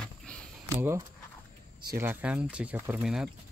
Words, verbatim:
Monggo silakan jika berminat